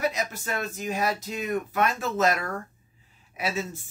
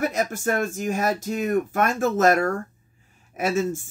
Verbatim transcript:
episodes you had to find the letter and then